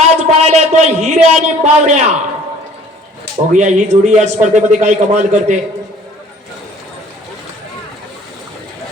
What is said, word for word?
आज पाहायला येतोय हिरे आणि बावऱ्या. बघूया ही जोडी या स्पर्धेमध्ये काय कमाल करते.